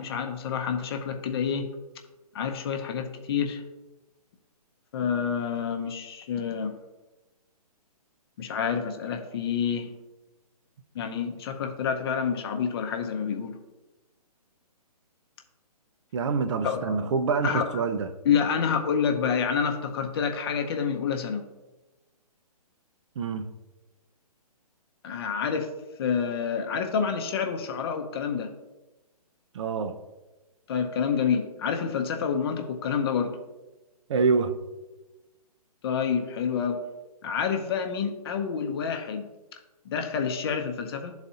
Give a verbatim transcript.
مش عارف بصراحة، انت شكلك كده ايه عارف شوية حاجات كتير، فمش مش عارف اسألك في ايه. يعني شكلك طلعت فعلا مش عبيط ولا حاجة زي ما بيقولوا. يا عم طب استنى، خد بقى انت ه... السؤال ده. لا انا هقول لك بقى، يعني انا افتكرت لك حاجة كده من اولى ثانوي. امم عارف عارف طبعا الشعر والشعراء والكلام ده. اه طيب كلام جميل. عارف الفلسفة والمنطق والكلام ده برضه؟ ايوه. طيب حلو قوي. عارف بقى مين اول واحد دخل الشعر في الفلسفة؟